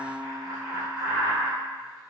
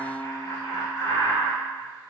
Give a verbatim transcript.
(no speech)